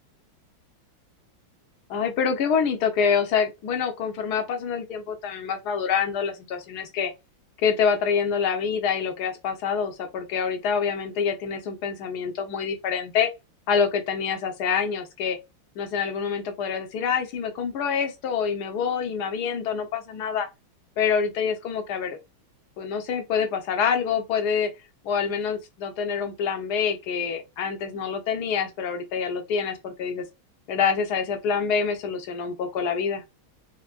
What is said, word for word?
Ay, pero qué bonito que, o sea, bueno, conforme va pasando el tiempo también vas madurando, las situaciones que que te va trayendo la vida y lo que has pasado, o sea, porque ahorita obviamente ya tienes un pensamiento muy diferente a lo que tenías hace años, que, no sé, en algún momento podrías decir: "Ay, sí, me compro esto y me voy y me aviento, no pasa nada", pero ahorita ya es como que, a ver, pues no sé, puede pasar algo, puede o al menos no tener un plan B que antes no lo tenías, pero ahorita ya lo tienes porque dices: "Gracias a ese plan B me solucionó un poco la vida".